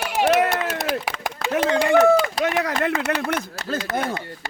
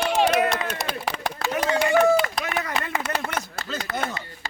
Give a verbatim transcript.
Helmet, helmet. Helmet, please, please.